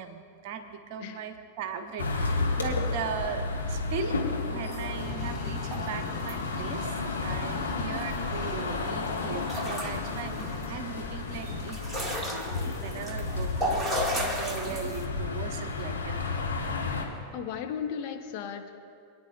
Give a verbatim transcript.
That become my favorite. But uh, still, when I have reached back to my place, I heard the beat here. So that's why I'm looking like it's uh, whenever I go to any area, it goes like that. Uh, why don't you like Surge?